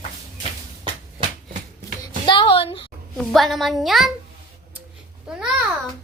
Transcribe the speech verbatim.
Dahon. Ba naman yan? Ito na.